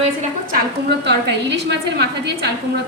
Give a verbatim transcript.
হয়েছে দেখো চাল কুমড়োর তরকারি, ইলিশ মাছের মাথা দিয়ে চাল কুমড়ো